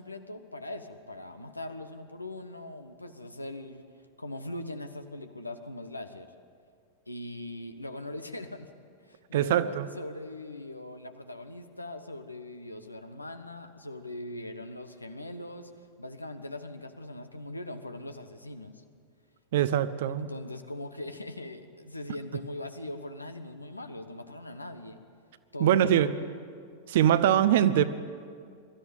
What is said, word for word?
completo para eso, para matarlos uno por uno, pues es el, como fluyen estas películas como slasher. Y luego no lo hicieron. Exacto. Sobrevivió la protagonista, sobrevivió su hermana, sobrevivieron los gemelos. Básicamente las únicas personas que murieron fueron los asesinos. Exacto. Entonces como que se siente muy vacío, fueron asesinos muy malos, no mataron a nadie. Todo bueno, sí, sí mataban gente,